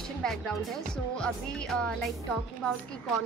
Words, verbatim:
Background है। सो so, अभी like talking about कि कौन